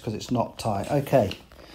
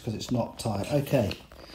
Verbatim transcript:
because it's not tight. Okay,